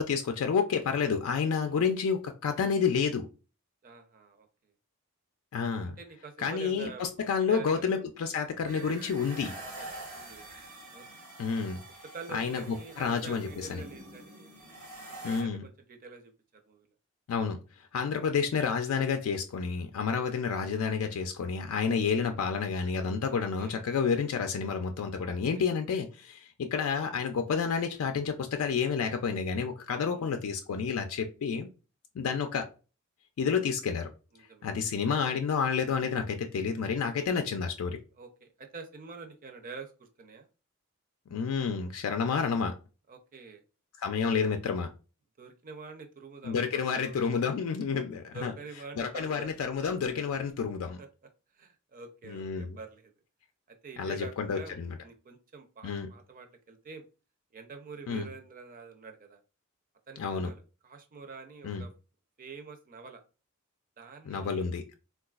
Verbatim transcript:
తీసుకొచ్చారు. ఓకే. పర్లేదు. ఆయన గురించి ఒక కథ అనేది లేదు. ఆహా! ఓకే. ఆ! అంటే నీకసలు మరి కానీ అంత పుస్తకాల్లో ఇలాగ 'గౌతమిపుత్ర శాతకర్ణి' గురించి ఉంది. ఉంది. ఉంది. ఓకే. హ్మ్. పుస్తకాల్లో ఉంది ఆయన గానీ, గొప్ప నాకు రాజు దాని అని డీటెయిల్‌గా జెప్పేసని. తెలీదు గానీ, మీరైతే హ్మ్. కొంచెం డీటెయిల్‌గా చూపిచ్చారు మూవీలో. అవును. ఆంధ్రప్రదేశ్‌ని రాజధానిగా చేసుకొని, అమరావతిని రాజధానిగా చేసుకొని, ఆయన ఏలిన పాలన గాని, అదంతా కూడాను హ్మ్. చక్కగా వివరించారు ఆ సినిమాలో మొత్తం అంతా కూడాను. ఏంటి అనంటే, ఇక్కడ ఆయన గొప్పదనాన్ని చాటించే పుస్తకాలు ఏమి లేకపోయినా గాని, ఒక కథ రూపంలో తీసుకొని, ఇలా చెప్పి, దాన్నొక ఇదిలో తీసుకెళ్లారు. నిజమే. అది సినిమా ఆడిందో, ఆడలేదో అనేది నాకైతే తెలీదు మరి. నాకైతే నచ్చింది ఆ స్టోరీ. ఓకే. అయితే ఆ సినిమాలో నీకేమైనా డైలాగ్స్ గుర్తున్నాయా? హ్మ్. 'శరణమా రణమా, ఓకే. సమయం లేదు మిత్రమా, దొరికిన వాడిని తురుముదాం. దొరికిన వారిని తురుముదాం, దొరకని వాడిని దొరకని వారిని తరుముదాం. తరుముదాం, దొరికిన వారిని తురుముదాం.' ఓకే. ఓకే. హ్మ్. పర్లేదు. అయితే ఇవే అలా చెప్పుకుంటూ గాకుండా వచ్చాడనమాట. నీకు కొంచెం పా హ్మ్. పాత పాటలకెళ్తే 'యండమూరి హ్మ్. వీరేంద్రనాథ్' ఉన్నాడు కదా! అతని అవును. సినిమాలు 'కాష్మోరా' అని ఒక హ్మ్. ఫేమస్ నవల. దాన్ని నవలుంది.